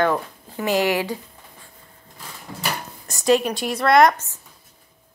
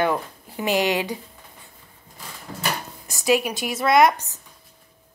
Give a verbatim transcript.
So he made steak and cheese wraps.